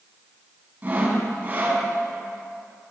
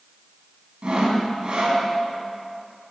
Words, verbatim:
(no speech)